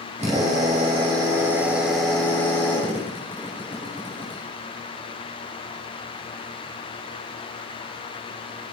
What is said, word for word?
(no speech)